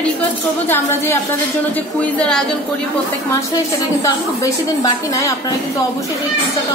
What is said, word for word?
Request করবো যে আমরা যে আপনাদের জন্য যে কুইজের আয়োজন করি প্রত্যেক মাসে, সেটা কিন্তু আর খুব বেশি দিন বাকি নাই। আপনারা কিন্তু অবশ্যই এই কুইজটা